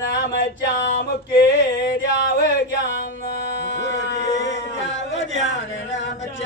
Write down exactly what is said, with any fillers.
नाम चाम के द्याव ज्ञान